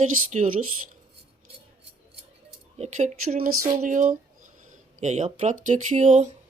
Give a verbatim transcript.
istiyoruz. Ya kök çürümesi oluyor, ya yaprak döküyor.